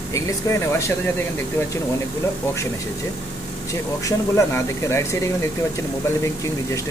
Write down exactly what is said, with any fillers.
English করে নেওয়ার সাথে সাথে এখানে দেখতে পাচ্ছেন অনেকগুলো অপশন এসেছে। সেই অপশনগুলো না দেখে রাইট সাইডে এখানে দেখতে পাচ্ছেন মোবাইল ব্যাংকিং রেজিস্ট্রেশন